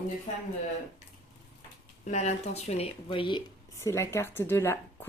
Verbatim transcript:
Une femme euh, mal intentionnée, vous voyez, c'est la carte de la